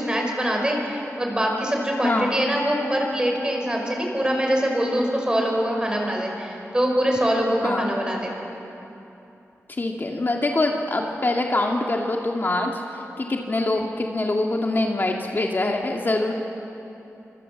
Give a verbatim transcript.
Snacks बना दें और बाकी सब जो क्वांटिटी हाँ है ना वो पर प्लेट के हिसाब से नहीं, पूरा मैं जैसे बोल दूँ उसको सौ लोगों का खाना बना दे, तो पूरे सौ लोगों का खाना हाँ बना दे। ठीक है, मैं देखो अब पहले काउंट कर लो तुम आज कि कितने लोग कितने लोगों को तुमने इनवाइट्स भेजा है, जरूर